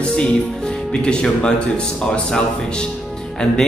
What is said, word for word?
receive because your motives are selfish, and then